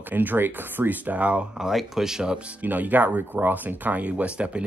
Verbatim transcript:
and Drake freestyle. I like push-ups. You know, you got Rick Ross and Kanye West stepping in.